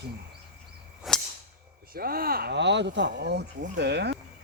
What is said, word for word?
샷! 아, 좋다. 어, 좋은데?